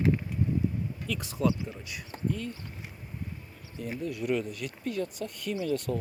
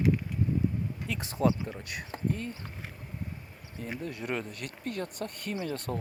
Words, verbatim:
X хват, короче. И енді жүреді. Жетпей жатса химия жасау